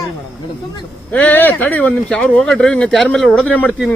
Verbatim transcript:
ಏ ತಡಿ ಒಂದ್ ನಿಮಿಷ, ಅವ್ರು ಹೋಗೋ ಡ್ರೈವಿಂಗ್ ಯಾರ ಮೇಲೆ ಹೊಡೆದ್ರೆ ಮಾಡ್ತೀನಿ.